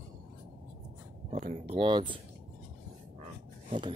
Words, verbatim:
Fucking gloves. Fucking